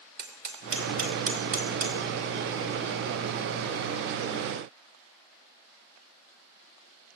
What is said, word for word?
(no speech)